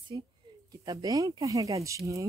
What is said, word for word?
que tá bem carregadinho.